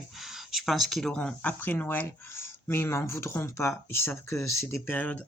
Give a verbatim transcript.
Je pense qu'ils l'auront après Noël, mais ils m'en voudront pas. Ils savent que c'est des périodes